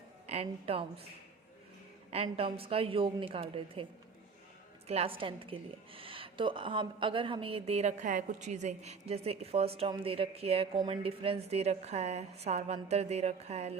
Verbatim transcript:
N terms N terms का योग निकाल रहे थे क्लास टेंथ के लिए। तो हम अगर हमें ये दे रखा है कुछ चीज़ें, जैसे फर्स्ट टर्म दे रखी है, कॉमन डिफरेंस दे रखा है, सारवंतर दे रखा है,